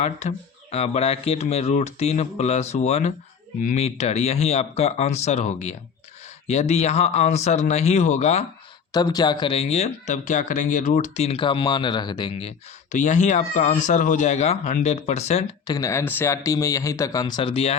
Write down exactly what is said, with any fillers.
आठ ब्रैकेट में रूट तीन प्लस वन मीटर, यही आपका आंसर हो गया। यदि यहाँ आंसर नहीं होगा तब क्या करेंगे, तब क्या करेंगे रूट तीन का मान रख देंगे, तो यही आपका आंसर हो जाएगा हंड्रेड परसेंट। ठीक ना, एनसीईआरटी में यहीं तक आंसर दिया है।